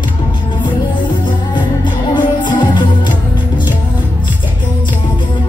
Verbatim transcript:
(no speech)